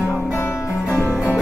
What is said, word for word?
(no speech)